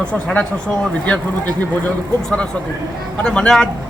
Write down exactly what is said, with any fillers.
છસો સાડા છસો વિદ્યાર્થીઓનું તેથી ભોજન હતું, ખૂબ સરસ હતું. અને મને આ